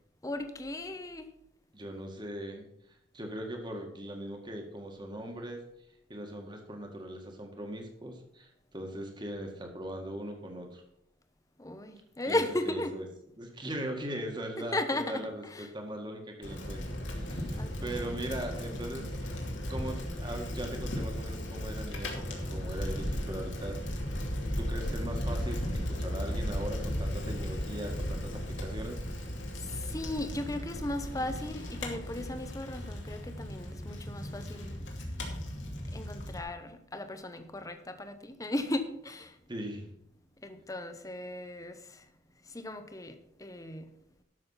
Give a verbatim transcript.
¿Por qué? Yo no sé, yo creo que por lo mismo que como son hombres y los hombres por naturaleza son promiscuos, entonces quieren estar probando uno con otro. Uy. Pienso que eso es, creo que esa es la, esa es la respuesta más lógica que le encuentro. Pero mira, entonces, como ah, ya te conté más o menos cómo era mi época, cómo era difícil, pero ahorita, ¿tú crees que es más fácil encontrar a alguien ahora con tanta tecnología, con tantas aplicaciones? Sí, yo creo que es más fácil y también por esa misma razón creo que también es mucho más fácil encontrar a la persona incorrecta para ti. Sí. Entonces, sí, como que eh,